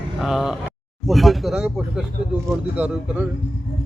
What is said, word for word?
ਪੁੱਛਗਿੱਛ ਕਰਾਂਗੇ, ਪੁੱਛਗਿੱਛ ਜੋ ਬਣਦੀ ਕਾਰਵਾਈ ਕਰਾਂਗੇ।